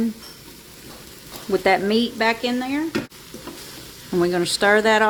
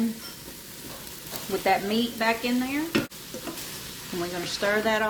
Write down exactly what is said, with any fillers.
with that meat back in there. And we're going to stir that